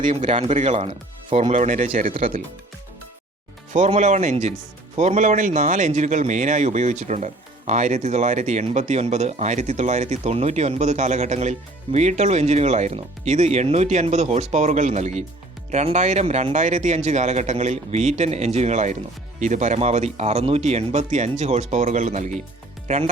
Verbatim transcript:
അധികം grand പ്രികളാണ് formula വണ്ണിൻ്റെ ചരിത്രത്തിൽ. Formula one engines. ഫോർമുല വണ്ണിൽ നാല് എഞ്ചിനുകൾ മെയിനായി ഉപയോഗിച്ചിട്ടുണ്ട്. ആയിരത്തി തൊള്ളായിരത്തി എൺപത്തി ഒൻപത് ആയിരത്തി തൊള്ളായിരത്തി തൊണ്ണൂറ്റി ഒൻപത് കാലഘട്ടങ്ങളിൽ വി ട്വൽവ് എഞ്ചിനുകളായിരുന്നു. ഇത് എണ്ണൂറ്റി അൻപത് ഹോഴ്സ് പവറുകൾ നൽകി. രണ്ടായിരം രണ്ടായിരത്തി അഞ്ച് കാലഘട്ടങ്ങളിൽ വി ടെൻ എഞ്ചിനുകളായിരുന്നു. ഇത് പരമാവധി അറുന്നൂറ്റി എൺപത്തി അഞ്ച് ഹോഴ്സ് പവറുകൾ നൽകി.